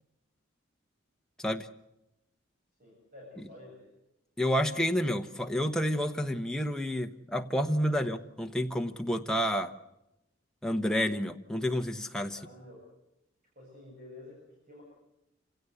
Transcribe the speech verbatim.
sabe? E eu acho que ainda, meu, fa- eu estaria de volta com o Casemiro e aposta nos medalhão. Não tem como tu botar André ali, meu. Não tem como ser esses caras assim. Mas, meu, tipo assim, beleza que tem uma.